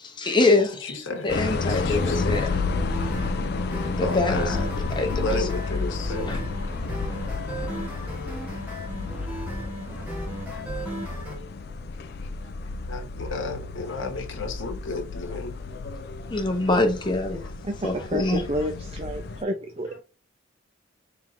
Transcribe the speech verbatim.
Yeah. What you say? The anti-drip is it. The oh, facts. Like the researchers. You're not making us look good, dude. You're a bud, Gab. I thought perfect lips, like perfect lips.